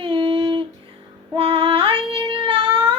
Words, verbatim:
வாயில்லா